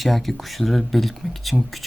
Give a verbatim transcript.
Siyah kuşları belirtmek için küçük